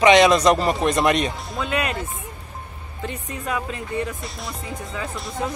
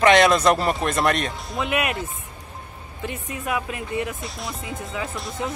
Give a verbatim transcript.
para elas alguma coisa, Maria? Mulheres precisam aprender a se conscientizar sobre os seus